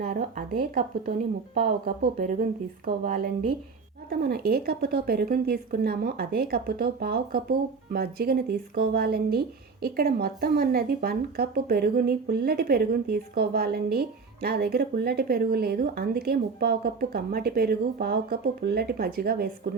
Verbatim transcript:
అదే కప్పుతోని ముప్పావు కప్పు పెరుగుని తీసుకోవాలండి. తర్వాత మనం ఏ కప్పుతో పెరుగుని తీసుకున్నామో అదే కప్పుతో పావు కప్పు మజ్జిగను తీసుకోవాలండి. ఇక్కడ మొత్తం అన్నది వన్ కప్పు పెరుగుని పుల్లటి పెరుగుని తీసుకోవాలండి. నా దగ్గర పుల్లటి పెరుగు లేదు, అందుకే ముప్పావు కప్పు కమ్మటి పెరుగు, పావు కప్పు పుల్లటి మజ్జిగ వేసుకున్నాను.